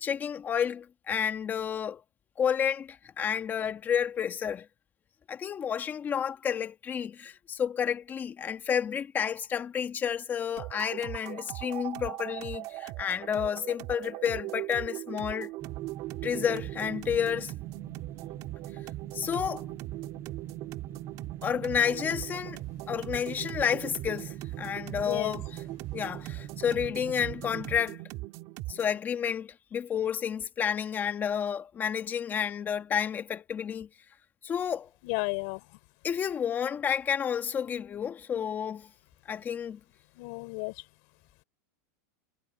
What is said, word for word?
checking oil and uh, coolant and uh, dryer pressure. I think washing cloth correctly, so correctly, and fabric types, temperatures, uh, iron and steaming properly, and uh, simple repair button, small trigger and tears. So organization organization life skills and uh, Yes. yeah, so reading and contract, so agreement before things planning and uh, managing and uh, time effectively. So Yeah, yeah. if you want I can also give you, so I think Oh, yes.